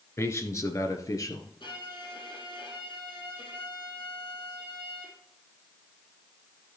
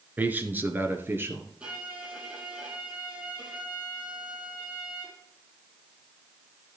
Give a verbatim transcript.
Patience is artificial.